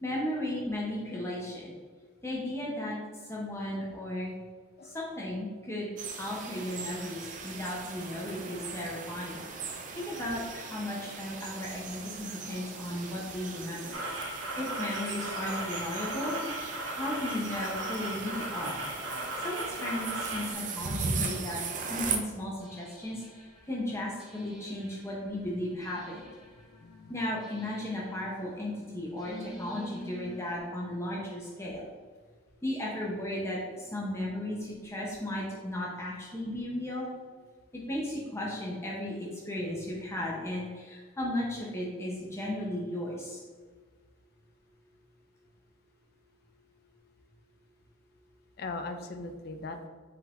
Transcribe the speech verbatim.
Memory manipulation. The idea that someone or something could alter your memories without you knowing is terrifying. Think about how much of our identity depends on what we remember. If memories aren't reliable, how do you know who you really are? Some experiments in psychology show that even small suggestions can drastically change what we believe happened. Now, imagine a powerful entity or technology doing that on a larger scale. Do you ever worry that some memories you trust might not actually be real? It makes you question every experience you've had and how much of it is genuinely yours. Oh, absolutely. That